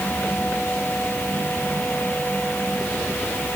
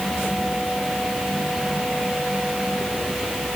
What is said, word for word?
(no speech)